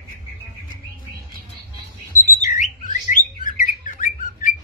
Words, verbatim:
(no speech)